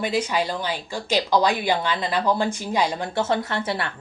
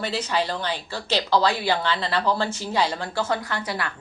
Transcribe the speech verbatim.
ไม่ได้ใช้แล้วไงก็เก็บเอาไว้อยู่อย่างนั้นนะนะเพราะมันชิ้นใหญ่แล้วมันก็ค่อนข้างจะหนัก